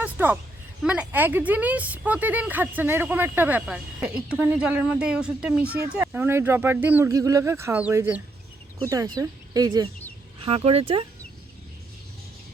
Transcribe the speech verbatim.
Stop, মানে এক জিনিস প্রতিদিন খাচ্ছে না এরকম একটা ব্যাপার। একটুখানি জলের মধ্যে এই ওষুধটা মিশিয়েছে, এখন এই ড্রপার দিয়ে মুরগিগুলোকে খাওয়াবো। এই যে কোথায় এসে এই যে হাঁ করেছে,